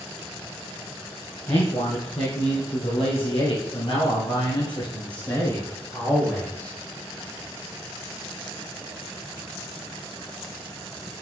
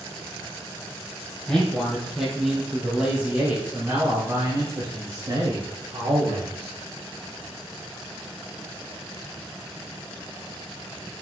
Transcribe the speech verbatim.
Hank wanted to take me to the Lazy Eight, so now I'll buy him interest and stay. Always.